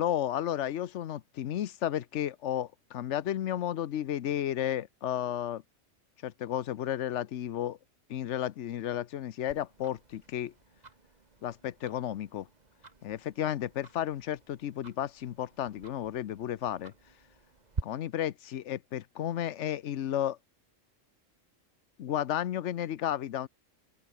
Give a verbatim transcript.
No, allora io sono ottimista perché ho cambiato il mio modo di vedere eh, certe cose pure relativo in, relati- in relazione sia ai rapporti che l'aspetto economico. Ed effettivamente per fare un certo tipo di passi importanti che uno vorrebbe pure fare con i prezzi e per come è il guadagno che ne ricavi da